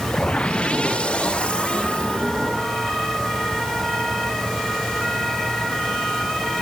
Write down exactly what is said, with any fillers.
(no speech)